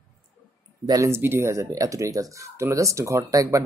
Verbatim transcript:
Balance BD হয়ে যাবে, এতটাই কাজ। তোমরা জাস্ট ঘরটা একবার